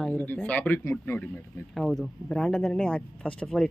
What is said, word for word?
Fabric ಮುಟ್ಟು ನೋಡಿ madam. ಹೌದು, ಬ್ರ್ಯಾಂಡ್ ಅಂದ್ರೆ ಫಸ್ಟ್ ಆಫ್ ಆಲ್